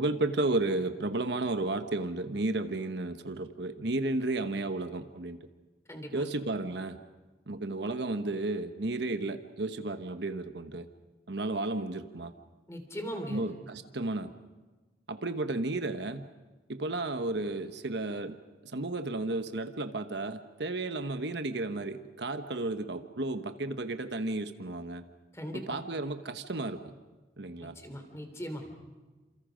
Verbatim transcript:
புகழ்பெற்ற ஒரு பிரபலமான ஒரு வார்த்தை உண்டு. நீர் அப்படின்னு சொல்றப்பவே, "நீரின்றி அமையா உலகம்" அப்படின்ட்டு. கண்டிப்பா. யோசிச்சு பாருங்களேன். நமக்கு இந்த உலகம் வந்து நீரே இல்ல. யோசிச்சு பாருங்களேன் எப்படி இருந்திருக்குன்ட்டு. நம்மளால வாழ முடிஞ்சிருக்குமா? நிச்சயமா ரொம்ப முடியாது. ஒரு கஷ்டமான அப்படிப்பட்ட நீர இப்போலாம் ஒரு சில சமூகத்தில வந்து ஒரு சில இடத்துல பார்த்தா, தேவையே இல்லாம வீணடிக்கிற மாரி, கார் கழுவுறதுக்கு அவ்ளோ பக்கெட் பக்கெட்டா தண்ணீ யூஸ் பண்ணுவாங்க. கண்டிப்பா. பார்க்கவே ரொம்ப கஷ்டமா இருக்கும். இல்லைங்களா? நிச்சயமா, நிச்சயமா.